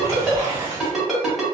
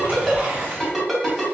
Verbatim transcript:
(no speech)